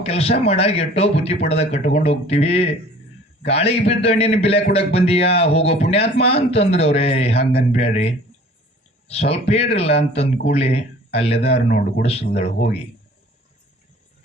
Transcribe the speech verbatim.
ಕೆಲಸ ಮಾಡಾಗ ಎಷ್ಟೋ ಬುತ್ತಿ ಪಡೆದಾಗ ಕಟ್ಕೊಂಡು ಹೋಗ್ತೀವಿ. ಗಾಳಿಗೆ ಬಿದ್ದ ಹಣ್ಣಿನ ಬೆಲೆ ಕೊಡಕ್ಕೆ ಬಂದೀಯಾ ಹೋಗೋ ಪುಣ್ಯಾತ್ಮ ಅಂತಂದ್ರೆ ಅವ್ರೆ ಹಂಗನ್ಬೇಡ್ರಿ. ಸ್ವಲ್ಪ ಹೇಳ್ರಲ್ಲ ಅಂತಂದು ಕೂಡಲೇ ಅಲ್ಲೆದಾರು ನೋಡು ಗುಡಿಸಲ್ದಳು ಹೋಗಿ